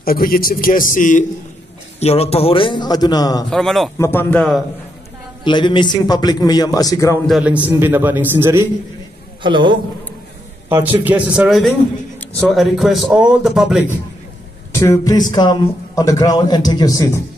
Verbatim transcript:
अखोई chief guest यौरप होरे अदुना मपामदा live missing public मियम असी ग्राउंड दा लिंक्सिन बिनबा निंसिनजरी hello our chief guest is arriving so I request all the public to please come on the ground and take your seat.